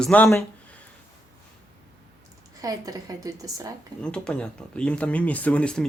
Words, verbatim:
з нами. Хейтери хай йдуть до сраки. Ну то понятно. Їм там і місце, вони самі